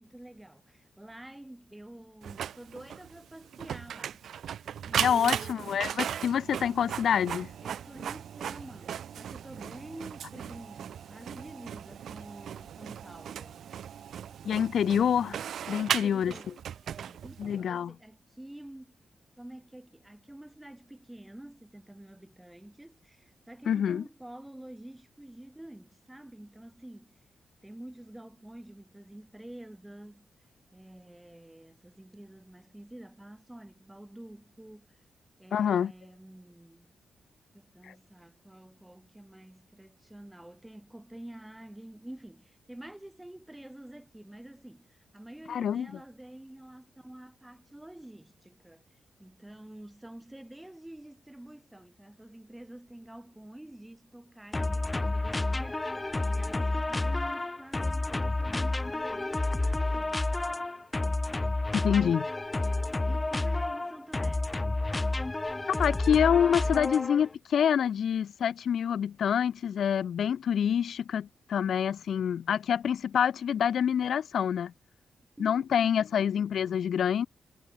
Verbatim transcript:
Muito legal. Lá eu tô doida pra passear lá. É ótimo. É... E você tá em qual cidade? E é interior? Bem interior, assim. Legal. Aqui, como é que é aqui? Aqui é uma cidade pequena, sessenta mil habitantes, só que aqui uhum. tem um polo logístico gigante, sabe? Então, assim, tem muitos galpões de muitas empresas, é, essas empresas mais conhecidas, Panasonic, Bauducco, é, uhum. é, pensar qual, qual que é mais tradicional. Tem Copenhagen, enfim, tem mais de cem empresas aqui, mas assim, a maioria Caramba. delas é em relação à parte logística. Então, são C Ds de distribuição. Então, essas empresas têm galpões de estocagem. Entendi. Aqui é uma cidadezinha pequena de sete mil habitantes, é bem turística também, assim. Aqui a principal atividade é a mineração, né? Não tem essas empresas grandes,